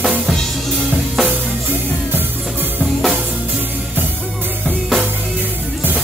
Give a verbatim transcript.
(no speech)